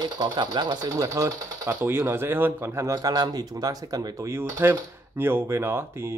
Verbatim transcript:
có cảm giác là sẽ mượt hơn và tối ưu nó dễ hơn. Còn hàn gioăng K năm thì chúng ta sẽ cần phải tối ưu thêm nhiều về nó thì